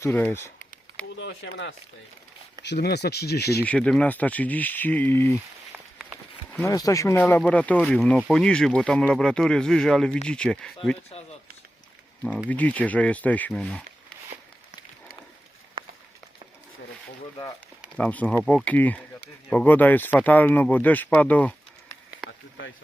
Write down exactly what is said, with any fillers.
Która jest? Pół do osiemnastej. siedemnasta trzydzieści. Czyli siedemnasta trzydzieści i... No jesteśmy na laboratorium, no poniżej, bo tam laboratorium jest wyżej, ale widzicie. Wi... No widzicie, że jesteśmy, no. Tam są chłopaki. Pogoda jest fatalna, bo deszcz padł.